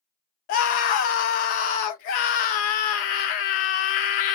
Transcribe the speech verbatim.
(no speech)